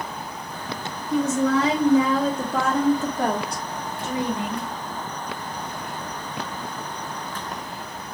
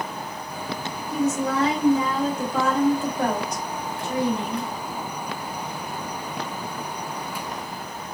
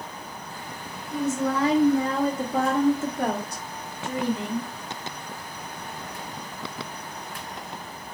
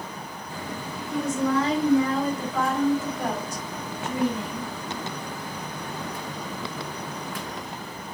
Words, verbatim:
He was lying now at the bottom of the boat, dreaming.